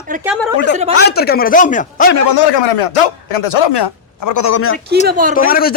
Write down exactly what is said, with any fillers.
এটা ক্যামেরা হচ্ছে রে ভাই। আয় তোর ক্যামেরা যাও মিয়া। আয় মিয়া বন্ধ করে ক্যামেরা মিয়া। যাও এখান থেকে সরো মিয়া। আবার কথা কও মিয়া। কি ব্যাপার তোমার